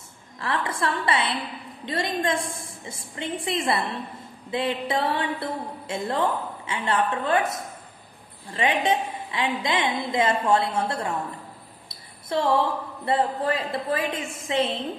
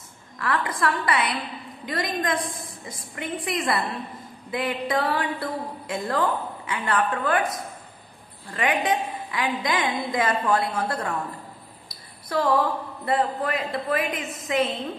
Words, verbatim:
After some time, during the spring season, they turn to yellow and afterwards red, and then they are falling on the ground. So the poet, the poet is saying,